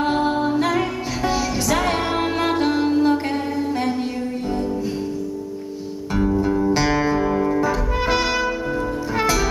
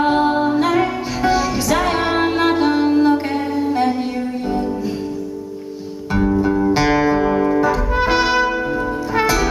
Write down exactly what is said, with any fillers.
all night, 'cause I am not done looking at you yet.